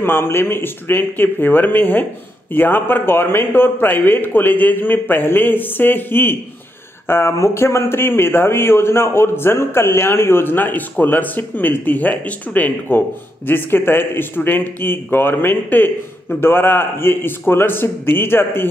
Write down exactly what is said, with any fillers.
मामले में स्टूडेंट के फेवर में है। यहाँ पर गवर्नमेंट और प्राइवेट कॉलेजेज में पहले से ही मुख्यमंत्री मेधावी योजना और जन कल्याण योजना स्कॉलरशिप मिलती है स्टूडेंट को, जिसके तहत स्टूडेंट की गवर्नमेंट द्वारा ये स्कॉलरशिप दी जाती है।